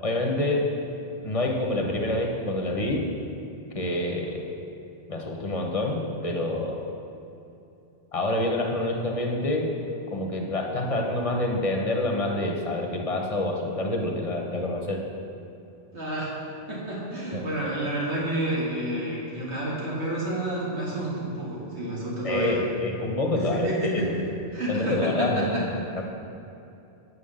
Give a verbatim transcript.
Obviamente, no hay como la primera vez que cuando las vi, que me asustó un montón, pero ahora viéndolas cronológicamente, como que tra- estás tratando más de entenderla, más de saber qué pasa o asustarte porque la, la conoces. Ah, bueno, la, la verdad que, que yo cada vez que las veo esas me asusto un poco. Sí, me asusto todavía. Sí, sí, un poco todavía, sí. ¿Cuánto te acordás? ¿No?